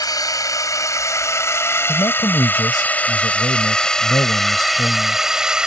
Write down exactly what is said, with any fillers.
For Malcolm Regis, as at Weymouth, no one was king.